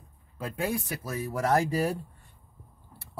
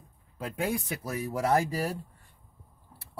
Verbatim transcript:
But basically what I did,